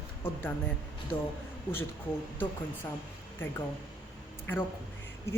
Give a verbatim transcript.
oddane do użytku do końca tego roku.